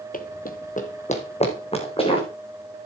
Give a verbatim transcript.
(no speech)